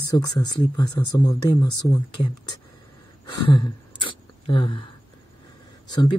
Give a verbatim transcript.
socks and slippers, and some of them are so unkempt. ah. Some people